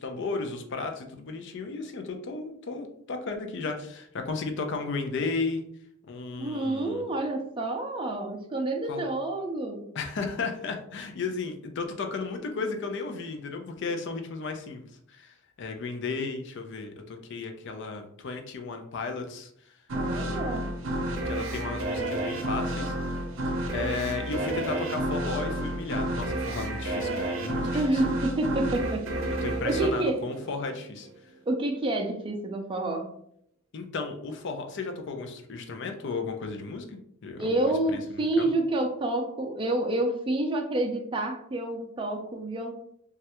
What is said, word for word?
tambores, os pratos e tudo bonitinho. E assim, eu tô, tô, tô tocando aqui já. Já consegui tocar um Green Day, Hum, um. olha só, escondendo o Qual? jogo. E assim, eu tô tocando muita coisa que eu nem ouvi, entendeu? Porque são ritmos mais simples. É, Green Day, deixa eu ver, eu toquei aquela Twenty One Pilots, Olha. que ela tem umas músicas bem fáceis. É, e eu fui tentar tocar forró e fui humilhado. Nossa, forró é muito difícil, cara, muito difícil. Eu tô O que impressionado com o que, forró é difícil. o que que é difícil no forró? Então, o forró, você já tocou algum instru- instrumento ou alguma coisa de música? Alguma Eu experiência musical? finjo que eu toco, eu, eu finjo acreditar que eu toco violão.